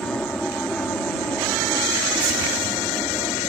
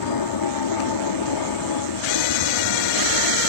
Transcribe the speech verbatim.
(no speech)